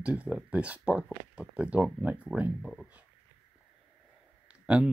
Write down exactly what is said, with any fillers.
do that. They sparkle, but they don't make rainbows. And